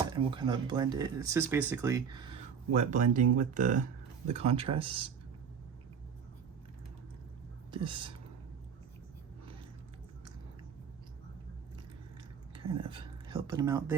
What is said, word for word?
and we'll kind of blend it. It's just basically wet blending with the, the contrasts. Just kind of helping them out there.